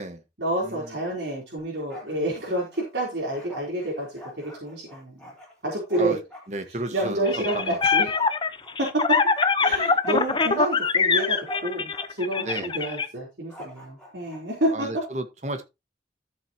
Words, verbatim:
네. 넣어서 음. 자연의 조미료의 그런 팁까지 알게 알게 돼 가지고 되게 좋은 시간이었네요. 아 가족들의 네. 들어 주셔서 명절 시간 같이. 감사합니다. 너무 공감이 됐어요. 이해가 됐고 즐거운 네. 대화였어요. 재밌었네요. 예. 아 네. 저도 정말